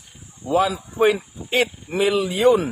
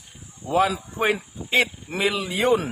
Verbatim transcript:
one point eight million